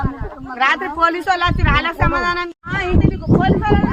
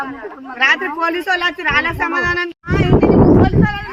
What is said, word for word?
రాత్రి పోలీసు వాళ్ళు వచ్చి రాళ్ళకి సమాధానం